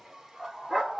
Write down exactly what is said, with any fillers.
(no speech)